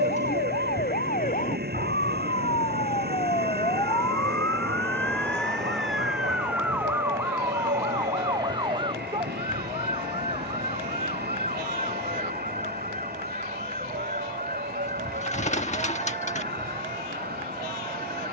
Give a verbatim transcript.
(no speech)